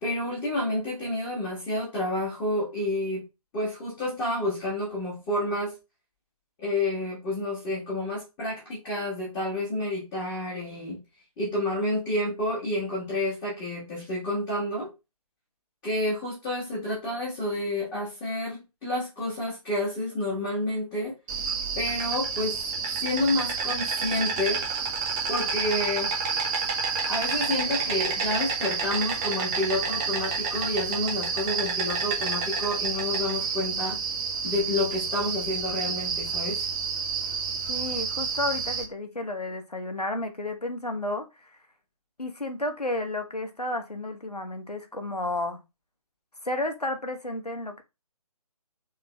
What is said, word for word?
pero últimamente he tenido demasiado trabajo y pues justo estaba buscando como formas, eh, pues no sé, como más prácticas de tal vez meditar y, y tomarme un tiempo y encontré esta que te estoy contando, que justo se trata de eso, de hacer las cosas que haces normalmente, pero pues siendo más consciente, porque a veces siento que ya despertamos como en piloto automático y hacemos las cosas en piloto automático y no nos damos cuenta de lo que estamos haciendo realmente, ¿sabes? Sí, justo ahorita que te dije lo de desayunar, me quedé pensando y siento que lo que he estado haciendo últimamente es como cero estar presente en lo que